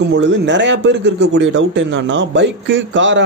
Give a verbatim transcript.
பொழுது நிறைய பேருக்கு இருக்கக்கூடிய டவுட் என்னன்னா, பைக்கு கார்